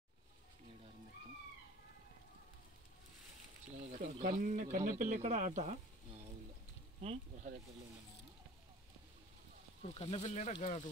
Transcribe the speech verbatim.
కన్నె కన్నెపల్లి ఇక్కడ ఆట ఇప్పుడు కన్నెపల్లి